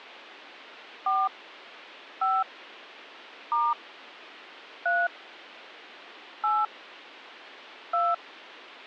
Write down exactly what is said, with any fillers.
(no speech)